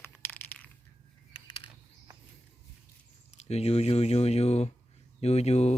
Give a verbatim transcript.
อยู่อยู่อยู่อยู่อยู่อยู่